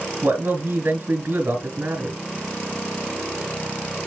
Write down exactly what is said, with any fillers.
What will he eventually do about this matter?